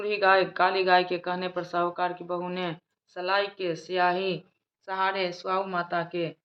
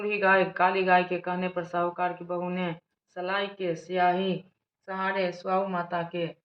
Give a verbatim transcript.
बूढ़ी गाय काली गाय के कहने पर साहूकार की बहू ने सलाई के स्याही सहारे स्वाऊ माता के